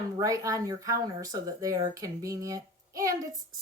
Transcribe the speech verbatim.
right on your counter so that they are convenient, and it's